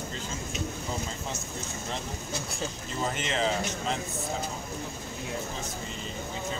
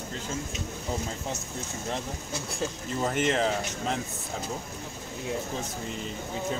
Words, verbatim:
Question of my first question, brother. Okay. You were here months ago. Yeah. Of course, we, we came